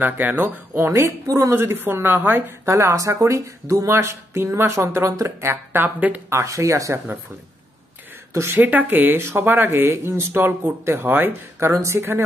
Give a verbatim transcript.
না কেন অনেক পুরনো যদি ফোন না হয় তাহলে আশা করি দু মাস তিন মাস অন্তর অন্তর একটা আপডেট আসেই আসে আপনার ফোনে। তো সেটাকে সবার আগে ইনস্টল করতে হয়, কারণ সেখানে